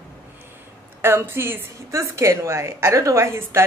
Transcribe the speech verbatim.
Um, please, this Ken, why? I don't know why he started